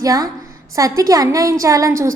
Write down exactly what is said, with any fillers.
సత్యకి అన్యాయం చేయాలని చూస్తూ